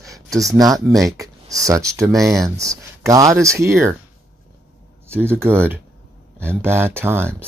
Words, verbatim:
does not make such demands. God is here through the good and bad times.